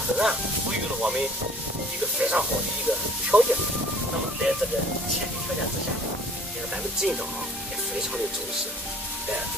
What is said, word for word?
那赋予了我们一个非常好的一个条件。那么在这个前提条件之下，也是咱们镇上啊也非常的重视，哎，